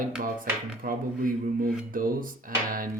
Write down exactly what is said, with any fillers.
box, I can probably remove those and